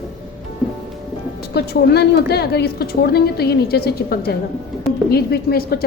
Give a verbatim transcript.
इसको छोड़ना नहीं होता है, अगर इसको छोड़ देंगे तो ये नीचे से चिपक जाएगा। बीच बीच में इसको